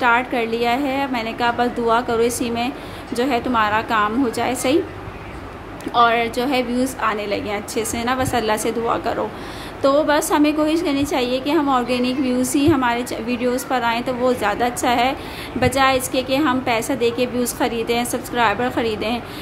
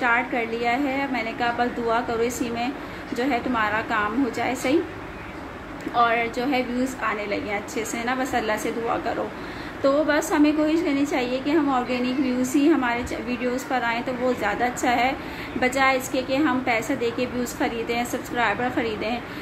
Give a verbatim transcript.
Start कर लिया है। मैंने कहा बस दुआ करो इसी में जो है तुम्हारा काम हो जाए सही और जो है व्यूज़ आने लगे अच्छे से ना, बस अल्लाह से दुआ करो। तो बस हमें कोशिश करनी चाहिए कि हम ऑर्गेनिक व्यूज़ ही हमारे वीडियोस पर आएँ तो वो ज़्यादा अच्छा है, बजाय इसके कि हम पैसा दे के व्यूज़ ख़रीदें, सब्सक्राइबर ख़रीदें।